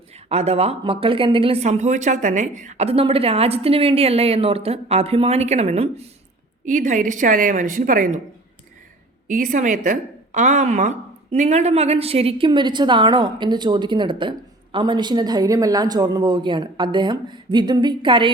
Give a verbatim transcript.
അഥവാ മക്കൾക്ക് എന്തെങ്കിലും സംഭവിച്ചാൽ തന്നെ അത് നമ്മുടെ രാജ്യത്തിന് വേണ്ടിയല്ല എന്നോർത്ത് അഭിമാനിക്കണമെന്നും ഈ ധൈര്യശാലിയായ മനുഷ്യൻ പറയുന്നു. ഈ സമയത്ത് ആ അമ്മ നിങ്ങളുടെ മകൻ ശരിക്കും മരിച്ചതാണോ എന്ന് ചോദിക്കുന്നിടത്ത് ആ മനുഷ്യൻ്റെ ധൈര്യമെല്ലാം ചോർന്നു പോവുകയാണ്. അദ്ദേഹം വിതുമ്പി കരയും